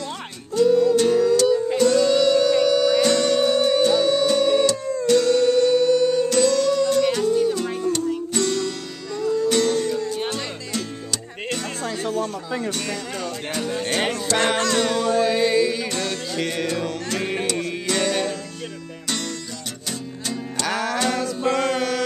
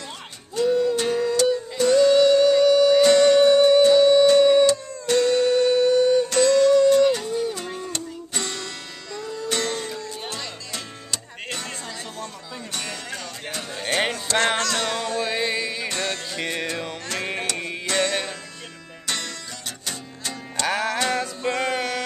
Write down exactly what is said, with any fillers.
Ain't found no way to kill me yet. I was burned.